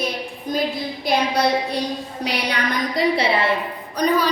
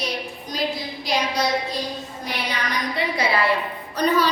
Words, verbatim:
Middle temple in में नामांकन कराया। उन्होंने